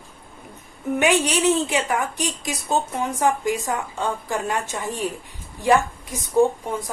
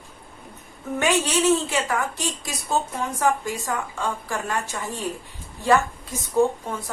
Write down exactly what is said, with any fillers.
मैं ये नहीं कहता कि किसको कौन सा पैसा करना चाहिए या किसको कौन सा